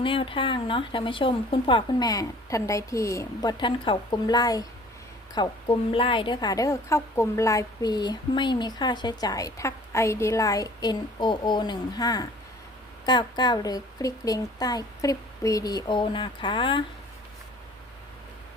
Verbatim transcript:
แนวทางเนาะท่านผู้ชมคุณพ่อคุณแม่ท่านใดที่บทท่านเขากลุ่มไล่เขากลุ่มไล่ด้วยค่ะเด้อเข้ากลุ่มไลน์ฟรีไม่มีค่าใช้จ่ายทัก ไอ ดี ไลน์ เอ็น โอ โอ หนึ่งห้า เก้าเก้าหรือคลิกลิงก์ใต้คลิปวิดีโอนะคะ